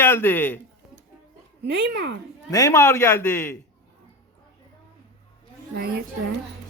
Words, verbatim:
geldi. Neymar. Neymar geldi. Ben yeter.